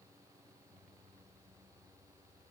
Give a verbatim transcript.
(no speech)